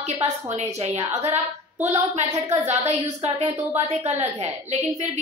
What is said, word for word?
आपके पास होने चाहिए। अगर आप पुल आउट मेथड का ज्यादा यूज करते हैं तो बात एक अलग है, लेकिन फिर भी